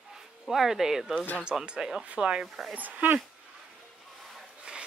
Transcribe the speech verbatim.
Why are they those ones on sale? Flyer price. Hmm.